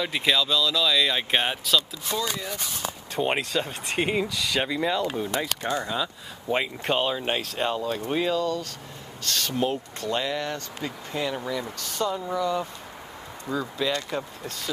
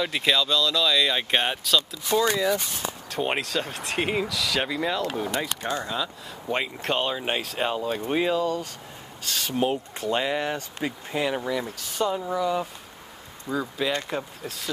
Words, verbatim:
DeKalb, Illinois, I got something for you. twenty seventeen Chevy Malibu. Nice car, huh? White in color, nice alloy wheels, smoked glass, big panoramic sunroof, rear backup assist.